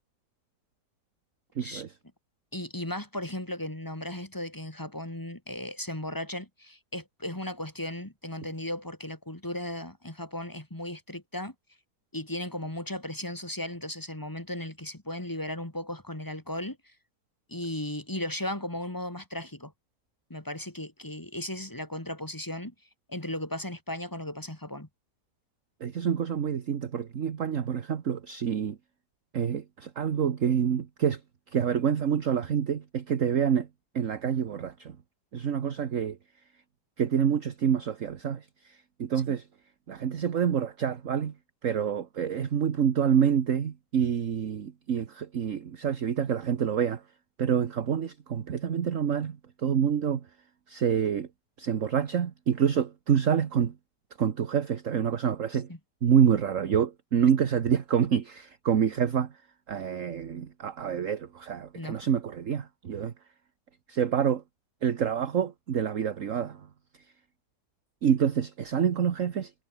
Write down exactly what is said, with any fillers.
Eso es. Y, y más, por ejemplo, que nombras esto de que en Japón eh, se emborrachan, es, es una cuestión, tengo entendido, porque la cultura en Japón es muy estricta y tienen como mucha presión social, entonces el momento en el que se pueden liberar un poco es con el alcohol y, y lo llevan como a un modo más trágico. Me parece que, que esa es la contraposición entre lo que pasa en España con lo que pasa en Japón. Es que son cosas muy distintas, porque aquí en España, por ejemplo, si eh, es algo que, que es, que avergüenza mucho a la gente es que te vean en la calle borracho. Es una cosa que, que tiene mucho estigma social, ¿sabes? Entonces, la gente se puede emborrachar, ¿vale? Pero eh, es muy puntualmente y, y, y, ¿sabes? Y evita que la gente lo vea. Pero en Japón es completamente normal, pues todo el mundo se, se emborracha, incluso tú sales con, con tu jefe, esta es una cosa que me parece Sí. muy, muy rara. Yo nunca saldría con mi, con mi jefa eh, a, a beber, o sea, es que no No, se me ocurriría. Yo eh, separo el trabajo de la vida privada. Y entonces eh, salen con los jefes